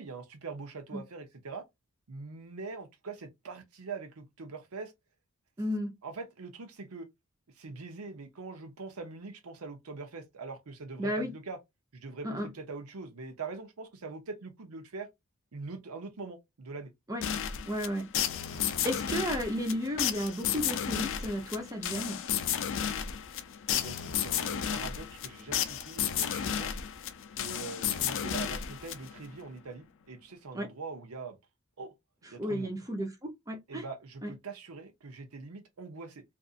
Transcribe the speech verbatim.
Il y a un super beau château à Mmh. faire, et cetera. Mais en tout cas, cette partie-là avec l'Oktoberfest, Mmh mh. en fait, le truc, c'est que c'est biaisé, mais quand je pense à Munich, je pense à l'Oktoberfest, alors que ça devrait Bah pas être oui. le cas. Je devrais Hein, penser hein. peut-être à autre chose. Mais tu as raison, je pense que ça vaut peut-être le coup de le faire une autre un autre moment de l'année. Ouais, ouais, ouais. Est-ce que, heu, les lieux où il y a beaucoup de touristes, heu, toi, ça te gêne? Bon, c'est un rapport parce que j'ai jamais été, malheureusement. Et heu, j'ai fait la la Fontaine de Trévi en Italie et tu sais, c'est un Ouais. endroit où il y a oh, il y a trop Oui, de il y a une monde foule de fous. Ouais, et bah, je peux ouais. t'assurer que j'étais limite angoissé.